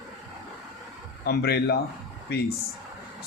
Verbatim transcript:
umbrella piece.